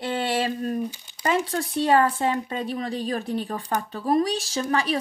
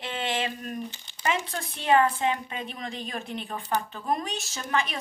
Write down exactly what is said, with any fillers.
e penso sia sempre di uno degli ordini che ho fatto con Wish, ma io